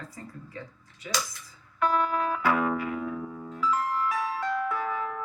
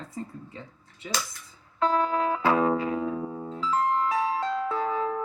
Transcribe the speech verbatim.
I think we get the gist.